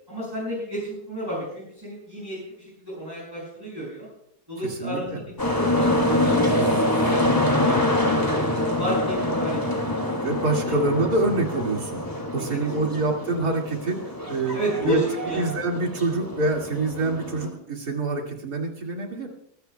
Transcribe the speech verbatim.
Ama seninle bir iletişim kurmaya başlıyor. Çünkü senin iyi niyetli bir şekilde ona yaklaştığını görüyor. Dolayısıyla aranızda Kesinlikle. bir Ve başkalarına da örnek oluyorsun. O senin o yaptığın hareketin Evet, eee, bu etkinliği izleyen bir çocuk veya seni izleyen bir çocuk, eee, senin o hareketinden etkilenebilir.